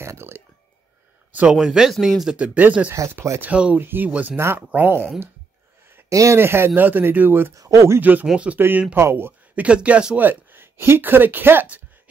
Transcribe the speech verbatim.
handle it. So when Vince means that the business has plateaued, he was not wrong. And it had nothing to do with, oh, he just wants to stay in power. Because guess what? He could have kept